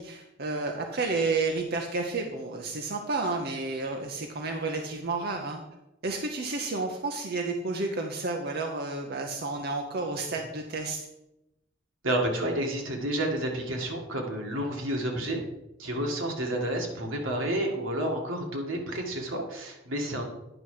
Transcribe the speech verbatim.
Heu, après les Reaper Café, bon, c'est sympa, hein, mais heu, c'est quand même relativement rare, hein. Est-ce que tu sais si en France il y a des projets comme ça ou alors, heu, bah, ça en est encore au stade de test? Alors, bah, tu vois, il existe déjà des applications comme euh, Longue vie aux objets qui recensent des adresses pour réparer ou alors encore donner près de chez soi, mais c'est